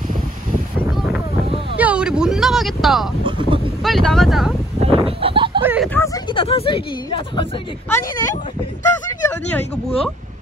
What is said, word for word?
야, 우리 못 나가겠다. 빨리 나가자. 어, 이거 다슬기다, 다슬기. 야, 다슬기. 아니네? 다슬기 아니야. 이거 뭐야?